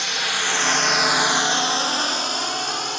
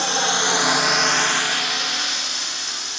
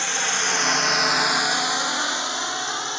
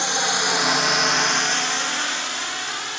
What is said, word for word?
(no speech)